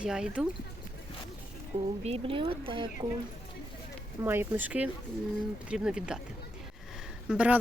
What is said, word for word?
Я йду у бібліотеку. Маю книжки, потрібно віддати. Брала